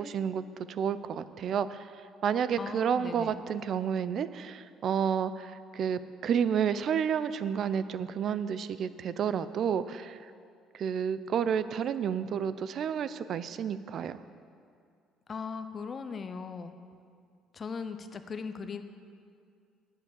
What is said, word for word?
보시는 것도 좋을 것 같아요. 만약에 아 그런 거 네네. 같은 경우에는 어 그 그림을 설령 중간에 좀 그만두시게 되더라도 그거를 다른 용도로도 사용할 수가 있으니까요. 아 그러네요. 저는 진짜 그림 그리